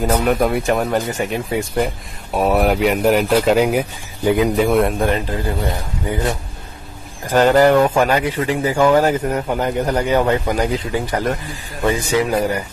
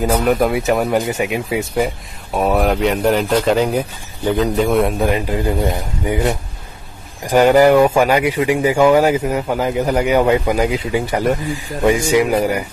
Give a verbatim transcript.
हम लोग तो अभी चमन महल के सेकंड फेज पे और अभी अंदर एंटर करेंगे। लेकिन देखो अंदर एंटर देखो यार, देख रहे हो ऐसा लग रहा है वो फना की शूटिंग देखा होगा ना किसी ने, फना कैसा लगेगा भाई, फना की शूटिंग चालू है वही सेम लग रहा है।